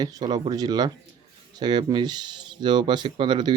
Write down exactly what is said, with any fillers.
सोलापूर जिल्हा. सगळ्या मी जवळपास एक पंधरा ते